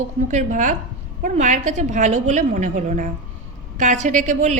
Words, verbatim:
চোখ মুখের ভাব ওর মায়ের কাছে ভালো বলে মনে হলো না। কাছে ডেকে বললে,